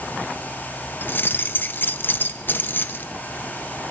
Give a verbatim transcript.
(no speech)